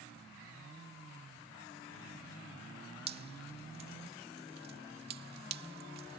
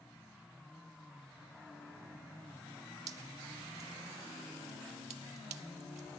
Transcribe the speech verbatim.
(no speech)